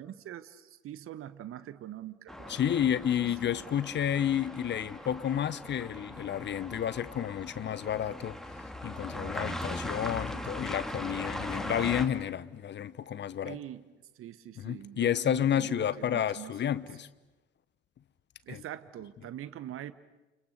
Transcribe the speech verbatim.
sí son hasta más económicas. Sí, y, y yo escuché y, y leí un poco más que el, el arriendo iba a ser como mucho más barato, encontrar una habitación y, todo, y la comida, la vida en general iba a ser un poco más barato. Sí, sí, sí, sí. Uh-huh. Y esta es una ciudad para estudiantes. Exacto, también como hay